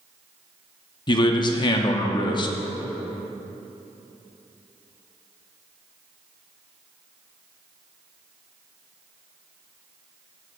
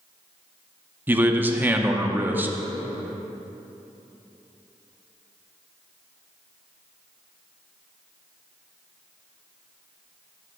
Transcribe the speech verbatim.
He laid his hand on her wrist.